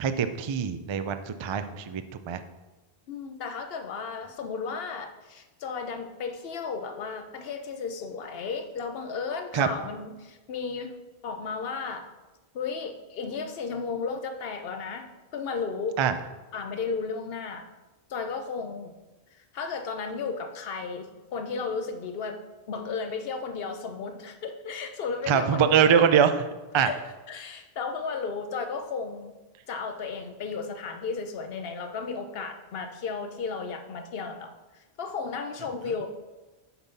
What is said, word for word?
ให้เต็มที่ในวันสุดท้ายของชีวิตถูกไหมอืมแต่ถ้าเกิดว่าสมมุติว่าจอยดันไปเที่ยวแบบว่าประเทศที่สวยๆแล้วบังเอิญข่าวมันมีออกมาว่าเฮ้ยอีกยี่สิบสี่ชั่วโมงโลกจะแตกแล้วนะเพิ่งมารู้อ่ะอ่าไม่ได้รู้ล่วงหน้าจอยก็คงถ้าเกิดตอนนั้นอยู่กับใครคนที่เรารู้สึกดีด้วยบังเอิญไปเที่ยวคนเดียวสมมุติสมมติครับบังเอิญเที่ยวคนเดียวอ่ะแล้วเพิ่งมารู้จอยก็คงจะเอาตัวเองไปอยู่สถานที่สวยๆไหนๆเราก็มีโอกาสมาเที่ยวที่เราอยากมาเที่ยวเนาะก็คงนั่งชมวิว